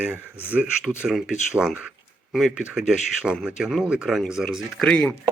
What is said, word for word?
з штуцером під шланг. Ми підходящий шланг натягнули, кранік зараз відкриємо